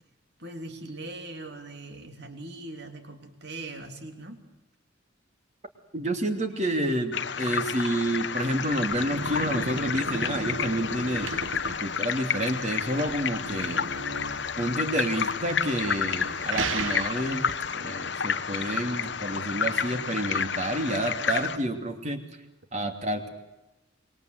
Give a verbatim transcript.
pues de gileo, de salidas, de coqueteo, así, ¿no? Yo siento que eh, si, por ejemplo, nos ven los chinos a nosotros dicen, ah, ellos también tienen culturas diferentes, es solo como que puntos de vista que a la final eh, se pueden, por decirlo así, experimentar y adaptar, que yo creo que a, tra-